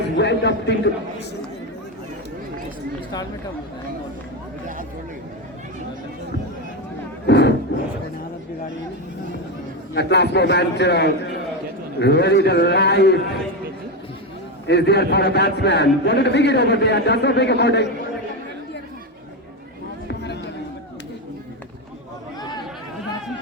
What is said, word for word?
At last moment, uh, really the life is there for a batsman. Wanted to wicket over there, does not make a contact.